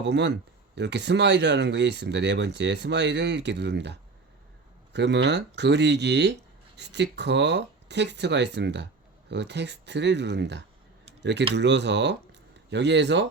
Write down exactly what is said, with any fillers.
보면 이렇게 스마일이라는 게 있습니다. 네 번째 스마일을 이렇게 누릅니다. 그러면 그리기, 스티커, 텍스트가 있습니다. 그 텍스트를 누릅니다. 이렇게 눌러서 여기에서